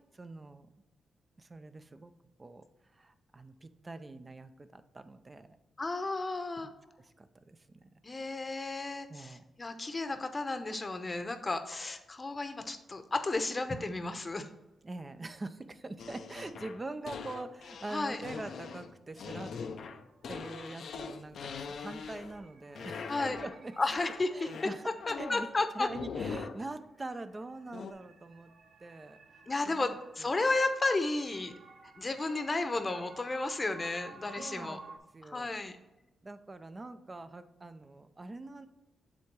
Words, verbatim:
その、それですごくこう、あの、ぴったりな役だったので、ああ。美しかったですね。へえ。ええ。いや、綺麗な方なんでしょうね。なんか、顔が今ちょっと後で調べてみます。ええ、なんかね、自分がこう、あの、はい。背が高くてスラッとっていうやつのなんか反対なので、はい。なんかね、あ、はい。彼みたいになったらどうなんだろうと思って、いや、でも、すごくそれはやっぱり、自分にないものを求めますよね、誰そうしも。なんですよ。はい。だからなんか、はあの、あれなん